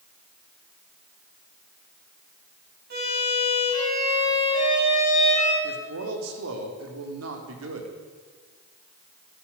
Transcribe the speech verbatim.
If boiled slow, it will not be good.